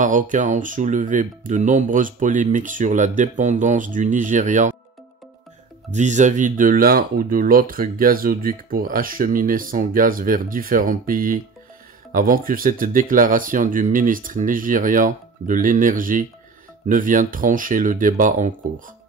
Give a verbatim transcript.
Les Marocains ont soulevé de nombreuses polémiques sur la dépendance du Nigeria vis-à-vis de l'un ou de l'autre gazoduc pour acheminer son gaz vers différents pays, avant que cette déclaration du ministre nigérien de l'énergie ne vienne trancher le débat en cours.